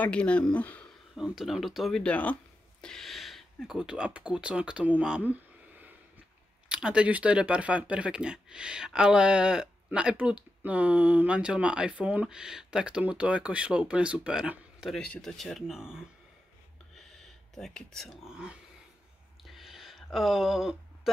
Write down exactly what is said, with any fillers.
pluginem, vám to dám do toho videa, nějakou tu apku, co k tomu mám. A teď už to jde perfe perfektně. Ale na Apple, no, manžel má iPhone, tak tomu to jako šlo úplně super. Tady ještě ta černá. To je taky celá. Uh,